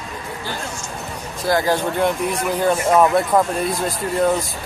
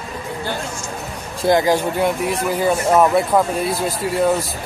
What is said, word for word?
So yeah, guys, we're doing it the easy way here on the uh, red carpet at Easy Way Studios.